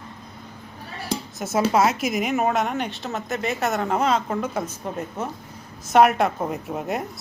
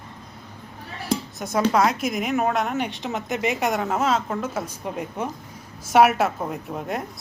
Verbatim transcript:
So ಸ್ವಲ್ಪ ಹಾಕಿದ್ದೀನಿ, ನೋಡೋಣ. ನೆಕ್ಸ್ಟ್ ಮತ್ತೆ ಬೇಕಾದ್ರೆ ನಾವು ಹಾಕ್ಕೊಂಡು ಕಲಿಸ್ಕೋಬೇಕು. ಸಾಲ್ಟ್ ಹಾಕ್ಕೋಬೇಕು ಇವಾಗ.